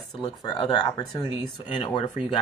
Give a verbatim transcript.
to look for other opportunities in order for you guys